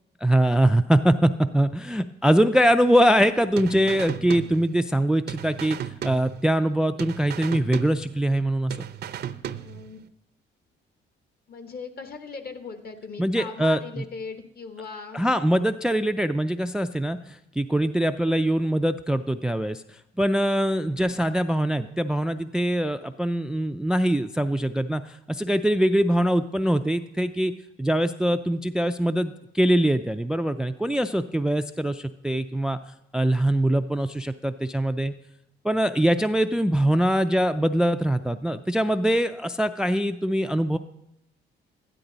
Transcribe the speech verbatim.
हां. अजून काही अनुभव आहे का तुमचे, की तुम्ही ते सांगू इच्छिता, की अ, त्या अनुभवातून काहीतरी मी वेगळं शिकले आहे म्हणून असं? म्हणजे कशा रिलेटेड बोलताय तुम्ही? म्हणजे अ, कामा रिलेटेड किंवा हां, मदतच्या रिलेटेड म्हणजे कसं असते ना, की कोणीतरी आपल्याला येऊन मदत करतो त्यावेळेस. पण अ, ज्या साध्या भावना आहेत, त्या भावना तिथे अ, आपण नाही सांगू शकत ना. असं काहीतरी वेगळी भावना उत्पन्न होते तिथे, की ज्यावेळेस अ, तुमची त्यावेळेस मदत केलेली आहे त्याने, बरोबर का नाही? कोणीही असो, की वयस्कर असू शकते किंवा अ, लहान मुलं पण असू शकतात त्याच्यामध्ये. पण अ, याच्यामध्ये तुम्ही भावना ज्या बदलत राहतात ना, त्याच्यामध्ये असा काही तुम्ही अनुभव